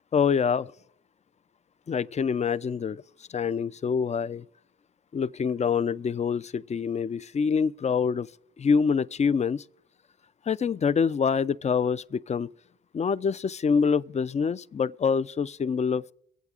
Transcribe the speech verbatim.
Oh yeah, I can imagine that standing so high, looking down at the whole city, maybe feeling proud of human achievements. I think that is why the towers become not just a symbol of business but also symbol of